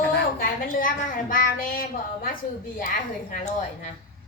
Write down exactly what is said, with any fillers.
โอ้ไก่มันเลือมาหาบ้าวแน่บอกมาซื้อเบียร์เฮ้ยห้าร้อยนะ